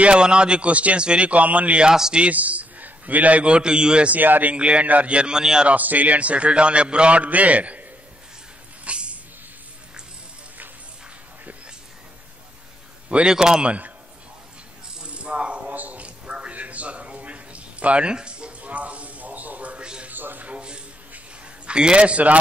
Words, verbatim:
Yeah, one of the questions very commonly asked is, will I go to U S A or England or Germany or Australia and settle down abroad there? Very common. Would Rahu also represent sudden movement? Pardon? Would Rahu also represent sudden movement? Yes, Rahu.